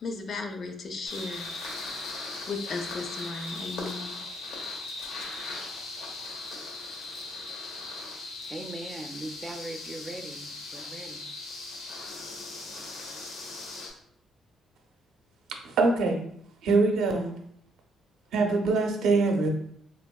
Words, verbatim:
Miss Valerie to share with us this morning. Amen. Amen. Miss Valerie, if you're ready, we're ready. Okay, here we go. Have a blessed day, everyone.